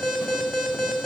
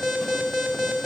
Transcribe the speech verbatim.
(no speech)